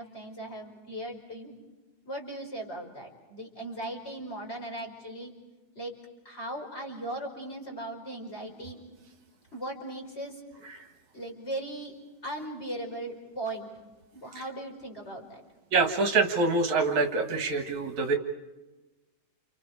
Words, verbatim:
of things I have cleared to you. What do you say about that? The anxiety in modern era actually, like, how are your opinions about the anxiety? What makes is like very unbearable point? How do you think about that? Yeah, first and foremost, I would like to appreciate you the way